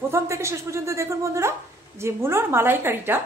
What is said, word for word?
প্রথম থেকে শেষ পর্যন্ত দেখুন বন্ধুরা যে মূলোর মালাইকারিটা